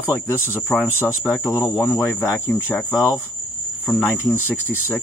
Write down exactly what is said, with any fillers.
Like this is a prime suspect, a little one-way vacuum check valve from nineteen sixty-six.